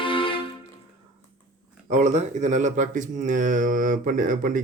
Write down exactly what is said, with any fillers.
அவ்வளோதான். இதை நல்லா ப்ராக்டிஸ் பண்ணி பண்ணி